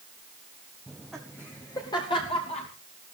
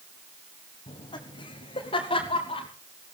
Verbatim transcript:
(no speech)